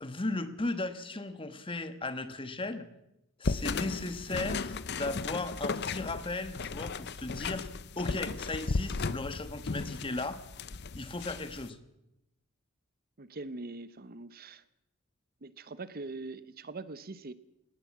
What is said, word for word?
vu le peu d'actions qu'on fait à notre échelle, c'est nécessaire d'avoir un petit rappel, tu vois, pour te dire, ok, ça existe, le réchauffement climatique est là, il faut faire quelque chose. Ok, mais enfin, mais tu crois pas que tu crois pas qu'aussi c'est